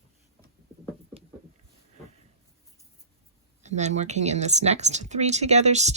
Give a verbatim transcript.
And then working in this next three together stitch,